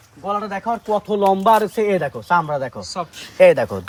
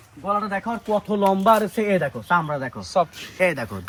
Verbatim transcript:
গলাটা দেখো আর কত লম্বা, আর এই দেখো চামড়া দেখো সব, এই দেখো